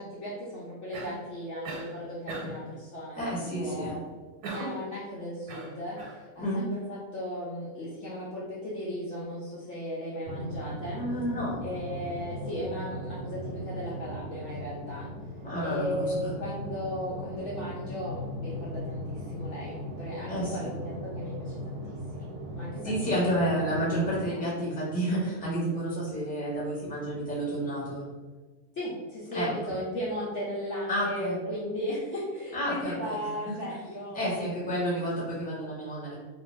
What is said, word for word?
Tanti piatti son proprio legati a un ricordo che hai di una persona, Eh, sì, sì. tipo mia nonna che è del sud ha Mh. sempre fatto mhmm, le si chiamano polpette di riso, non so se le hai mai mangiate. Mhmm, no. Ehm, sì, è una una cosa tipica della Calabria in realtà. Ah, no, non lo E conosco. quando quando le mangio mi ricorda tantissimo lei, perché Eh, anche quello è sì. un piatto che mi piace tantissimo, ma anche Sì, sì, anche a me la maggior parte dei piatti infatti anche tipo non so se da voi si mangia il vitello tonnato. Sì, sì, sì, io Eh. abito in Piemonte nel Ah, Lakhe, okay. quindi Ah, okay, quindi okay. va certo. Eh, sì, anche quello ogni volta poi che vado da mia nonna le